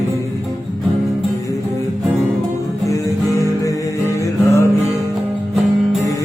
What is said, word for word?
(no speech)